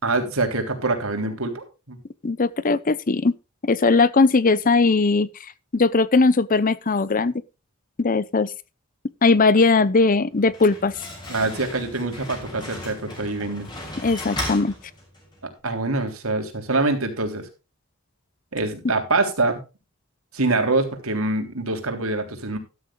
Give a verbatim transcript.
Ah, o sea que acá por acá venden pulpo. Yo creo que sí. Eso la consigues ahí, yo creo que en un supermercado grande. De esas hay variedad de, de pulpas. Ah, sí, acá yo tengo un zapato acá cerca de pronto ahí venden. Exactamente. Ah, ah, bueno, o sea, o sea, solamente entonces es la pasta sin arroz, porque mm, dos carbohidratos es